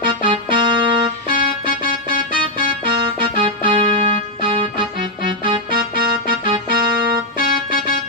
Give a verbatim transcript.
(no speech)